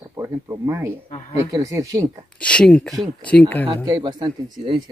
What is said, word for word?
por ejemplo, maya, eh, quiere decir xinca. Xinca, xinca. Xinca. Aquí hay bastante incidencia.